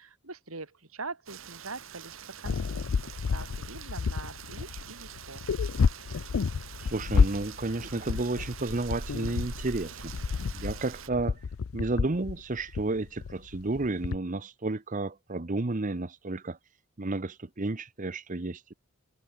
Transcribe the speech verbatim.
быстрее включаться и снижать количество конфликтов, как видно на Switch и Discord. Слушай, ну, конечно, это было очень познавательно и интересно. Я как-то не задумывался, что эти процедуры, ну, настолько продуманные, настолько многоступенчатые, что есть